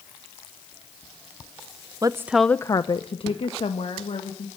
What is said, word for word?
Let's tell the carpet to take us somewhere where we can